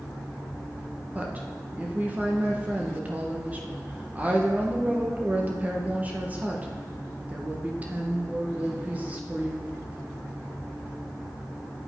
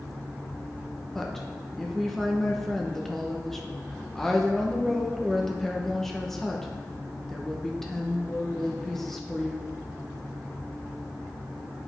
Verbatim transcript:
But if we find my friend the tall Englishman either on the road or at the Père Blanchard's hut, there will be ten more gold pieces for you."